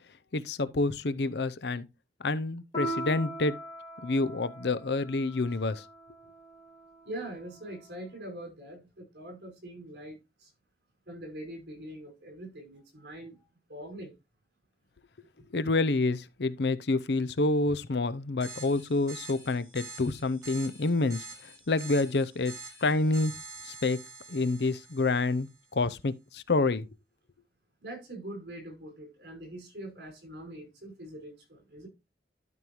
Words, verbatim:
It's supposed to give us an unprecedented view of the early universe. Yeah, I was so excited about that. The thought of seeing lights from the very beginning of everything, it's mind boggling. It really is. It makes you feel so small but also so connected to something immense, like we are just a tiny speck in this grand cosmic story. That's a good way to put it. And the history of astronomy itself is a rich one, isn't it?